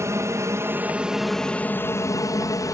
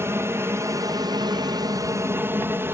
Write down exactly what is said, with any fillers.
(no speech)